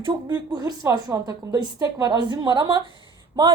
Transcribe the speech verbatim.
Çok büyük bir hırs var şu an takımda. İstek var, azim var ama